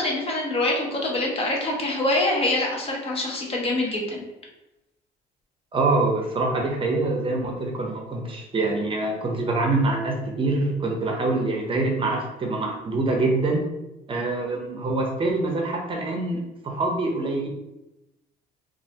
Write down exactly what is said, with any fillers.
إن فعلًا الروايات والكتب اللي أنت قريتها كهواية هي لأ أثّرت على شخصيتك جامد جدًا. آه، الصراحة دي حقيقة زي ما قُلت لِك أنا ما كنتش يعني ما كنتش باتعامل مع الناس كتير، كنت باحاول يعني دايرة معارفي بتبقى محدودة جدًا، آمم، هو still ما زال حتى الآن صحابي قليلين